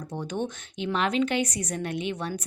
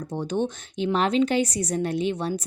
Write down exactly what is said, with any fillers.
ಮಾಡಬಹುದು. ಈ ಮಾವಿನಕಾಯಿ ಸೀಸನ್ ನಲ್ಲಿ ಒಂದ್ಸಲ